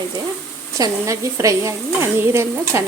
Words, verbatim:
ಇದೆ ಚೆನ್ನಾಗಿ ಫ್ರೈ ಆಗಿ ಆ ನೀರೆಲ್ಲ ಚೆನ್ನಾಗಿ